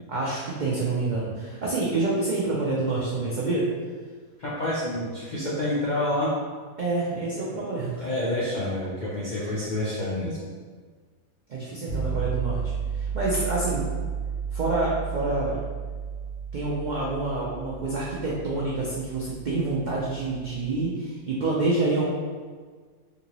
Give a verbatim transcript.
Acho que tem, se eu não me engano. Assim, eu já pensei em ir pra Coreia do Norte também, sabia? Rapaz, difícil até entrar lá. É, esse é o problema. É, deixar. O que eu pensei foi se deixar mesmo. É difícil entrar na Coreia do Norte. Mas, assim, fora, fora tem alguma, alguma, alguma coisa arquitetônica assim que você tem vontade de, de ir e planeja ir?